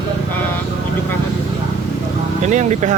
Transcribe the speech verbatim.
uh, unjuk rasa di sini. Ini yang di P H